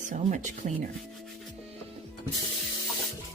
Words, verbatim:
So much cleaner.